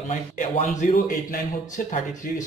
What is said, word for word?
মানে one zero eight nine হচ্ছে thirty-three